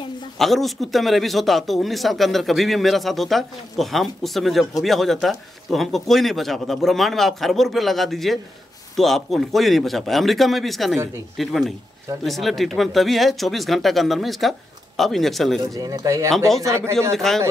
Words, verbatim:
अगर उस कुत्ते में रेबीज होता तो उन्नीस साल के अंदर कभी भी मेरा साथ होता तो हम उस समय जब फोबिया हो जाता तो हमको कोई नहीं बचा पाता। ब्रह्मांड में आप खरबों रुपये लगा दीजिए तो आपको कोई नहीं बचा पाया। अमेरिका में भी इसका नहीं है ट्रीटमेंट नहीं, तो इसलिए ट्रीटमेंट तभी है चौबीस घंटे के अंदर में इसका अब इंजेक्शन ले लीजिए। हम बहुत सारे वीडियो में दिखाए